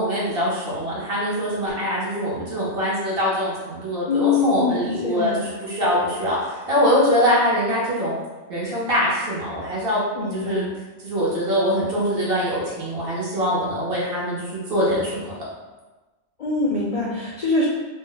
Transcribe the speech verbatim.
我们也比较熟嘛，他就说什么，哎呀，就是我们这种关系都到这种程度了，不用送我们嗯，礼物了，就是是。不需要不需要。但我又觉得，哎，人家这种人生大事嘛，我还是要就是明白。就是我觉得我很重视这段友情，我还是希望我能为他们就是做点什么的。嗯，明白，这就是